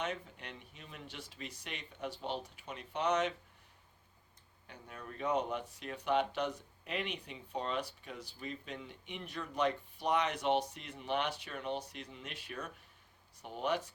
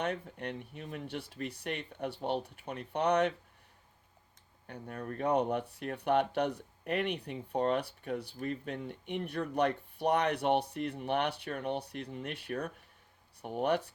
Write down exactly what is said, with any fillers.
and human just to be safe as well to twenty-five. And there we go. Let's see if that does anything for us, because we've been injured like flies all season last year and all season this year. So let's